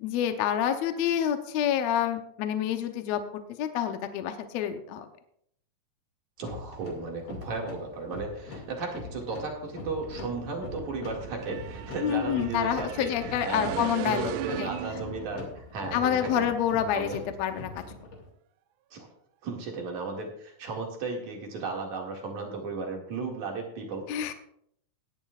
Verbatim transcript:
যে তারা যদি হচ্ছে আ মানে মেয়ে যদি জব করতে চায় তাহলে তাকে বাসা ছেড়ে দিতে হবে। ওহহো! মানে খুব ভয়াবহ ব্যাপার। মানে অ্যা থাকে কিছু তথাকথিত সম্ভ্রান্ত পরিবার থাকে হুম, যারা হুম। তারা নিজেদেরকে হচ্ছে আসলে যে একটা আ হ্যাঁ, কমন ডায়ালগ যে রাজা জমিদার হ্যাঁ, বলে আমাদের থাকে। ঘরের বউরা বাইরে যেতে পারবে না কাজ করতে। হুম, সেটাই মানে আমাদের সমাজটাই কি কিছুটা আলাদা। আমরা সম্ভ্রান্ত পরিবারের ব্লু ব্লাডেড পিপল।